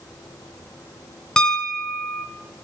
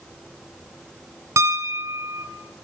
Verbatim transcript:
(no speech)